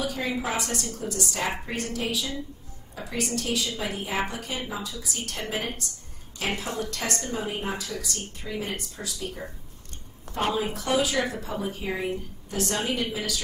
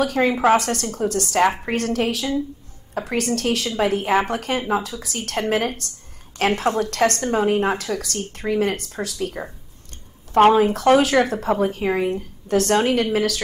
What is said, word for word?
The public hearing process includes a staff presentation, a presentation by the applicant not to exceed ten minutes, and public testimony not to exceed three minutes per speaker. Following closure of the public hearing, the zoning administrator